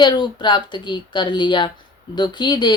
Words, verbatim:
रूप प्राप्त की कर लिया। दुखी देख